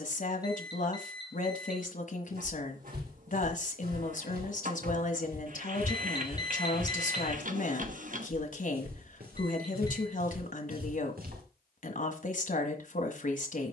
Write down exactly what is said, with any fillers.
a savage, bluff, red-faced looking concern. Thus, in the most earnest as well as in an intelligent manner, Charles described the man, Keilah Kane, who had hitherto held him under the yoke. And off they started for a free state.